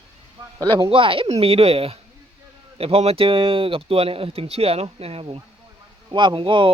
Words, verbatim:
ตอนแรกผมก็ว่าเอ๊ะมันมีด้วยเหรอแต่พอมาเจอกับตัวเนี่ยถึงเชื่อเนาะนะครับผมว่าผมก็